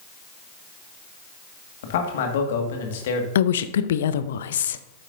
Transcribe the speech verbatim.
I propped my book open and stared. I wish it could be otherwise.